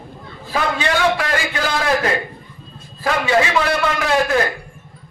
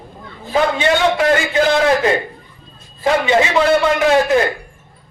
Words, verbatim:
सब ये लोग तहरीक चला रहे थे, सब यही बड़े बन रहे थे।